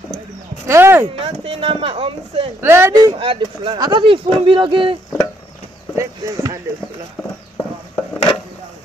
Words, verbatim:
Hey! Nanti nama omsen. Ready? Add the flour. Akati fumbiro ke. Let them add the flour.